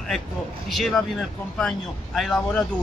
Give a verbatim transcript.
Ecco, diceva prima il compagno ai lavoratori.